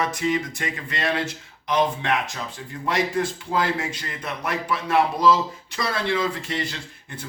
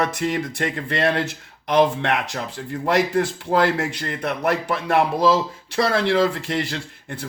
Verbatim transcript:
team to take advantage of matchups. If you like this play, make sure you hit that like button down below, turn on your notifications, and